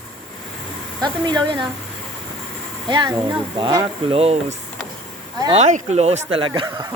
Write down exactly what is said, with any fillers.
Sa tumilaw yan ah. Ayan, oh, diba? Close. Ayan. Ay, close talaga.